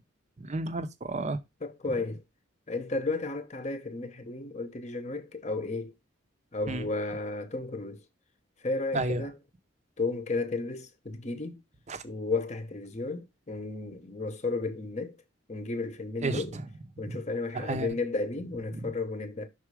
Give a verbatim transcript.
مم، عارفه اه. طب كويس. انت دلوقتي عرضت عليا فيلمين حلوين، قلت لي جون ويك او ايه، او مم. آه، توم كروز. فايه رايك ايوه. كده تقوم كده تلبس وتجيلي، وافتح التلفزيون ونوصله بالنت ونجيب الفيلمين دول، قشطة. ونشوف أي واحد عايزين معاك. نبدأ بيه ونتفرج ونبدأ.